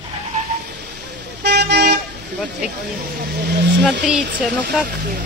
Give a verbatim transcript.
Вот такие. Смотрите, ну как